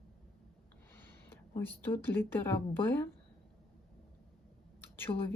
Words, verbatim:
Ось тут літера Б. Чоловік